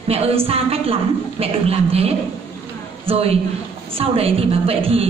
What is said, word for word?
Mẹ ơi xa cách lắm, mẹ đừng làm thế. Rồi sau đấy thì bà vậy thì